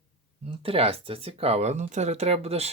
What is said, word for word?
Ну, трясця, цікаво. Ну, це треба буде